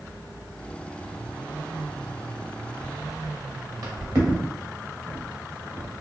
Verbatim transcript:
(no speech)